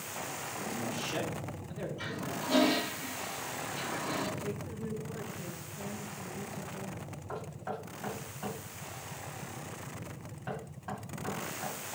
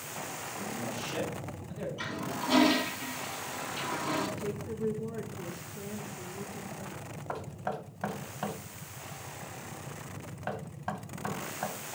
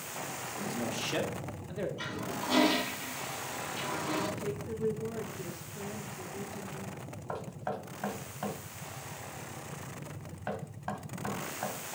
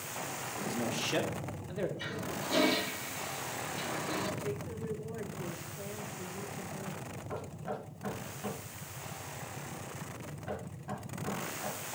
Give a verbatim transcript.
Oh, shit. Oh, there it is. Take the reward he has planned for you to have.